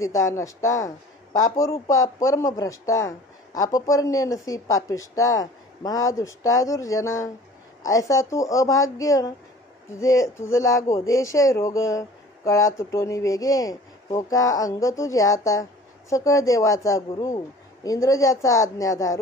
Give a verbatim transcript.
सीधा नष्टा पापरूपा परम भ्रष्टा आपपर्ण्यनसी पापिष्टा महादुष्टा दुर्जना ऐसा तू अभाग्य तुझे तुझ लागो देशय रोग कळा तुटोनी वेगे हो का अंग तुझे आता सकळ देवाचा गुरु इंद्रजाचा आज्ञाधारू